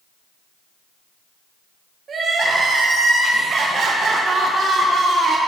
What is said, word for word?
(no speech)